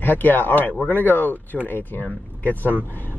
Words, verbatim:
Heck yeah. All right, we're gonna go to an A T M, get some